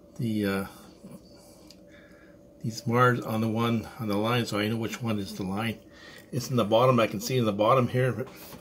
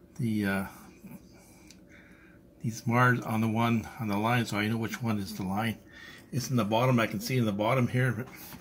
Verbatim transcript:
the uh, these bars on the one on the line, so I know which one is the line. It's in the bottom. I can see in the bottom here.